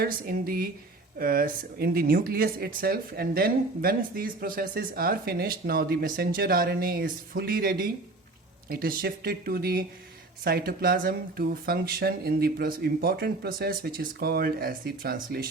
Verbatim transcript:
in the uh, in the nucleus itself, and then once these processes are finished, now the messenger R N A is fully ready. It is shifted to the cytoplasm to function in the important process which is called as the translation.